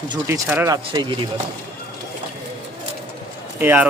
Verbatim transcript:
ঝুটি ছাড়া রাজশাহী গিরিবাস। এই আর